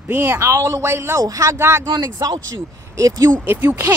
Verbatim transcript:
being all the way low. How God gonna exalt you if you if you can't?